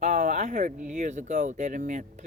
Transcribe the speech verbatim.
Oh, I heard years ago that it meant